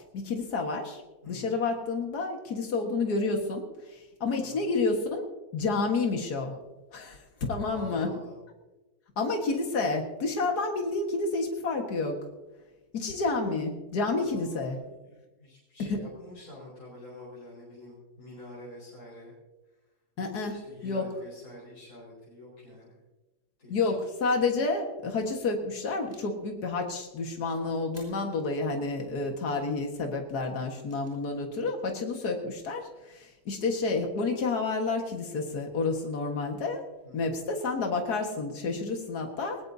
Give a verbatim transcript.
bir kilise var. Dışarı baktığında kilise olduğunu görüyorsun. Ama içine giriyorsun, camiymiş o. Tamam mı? Ama kilise. Dışarıdan bildiğin kilise, hiçbir farkı yok. İçi cami. Cami kilise. Hiçbir şey yapılmışlar mı? Tabela mabela, ne bileyim, minare vesaire. Ee, işte yok. Vesaire işareti yok yani. Değil yok. Şey. Sadece haçı sökmüşler. Çok büyük bir haç düşmanlığı olduğundan dolayı, hani e, tarihi sebeplerden, şundan bundan ötürü haçını sökmüşler. İşte şey, on iki Havariler Kilisesi orası normalde. Maps'te sen de bakarsın, şaşırırsın hatta.